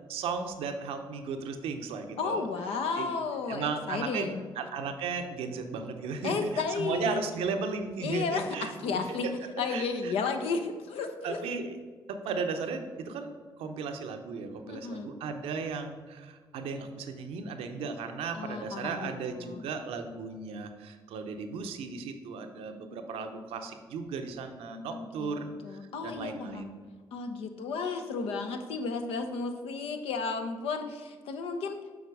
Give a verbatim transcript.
songs that help me go through things lah Oh, gitu. Jadi wow, emang anaknya exciting. anaknya Gen Z banget gitu. Eh, Semuanya harus tapi di-labeling. iya, asli asli. Oh, iya iya lagi. Terus terus? Tapi, e pada dasarnya itu kan kompilasi lagu ya, kompilasi lagu. Mhm. Ada yang ada yang aku bisa nyanyiin, ada yang enggak. Karena pada Oh, dasarnya paham ada aku. juga lagunya Claude Debussy di situ, ada beberapa lagu klasik juga di sana, Oh, gitu. Nocturne Oh, dan iya paham. lain-lain. Oh, gitu. Wah, seru banget sih bahas-bahas musik, ya ampun. Tapi mungkin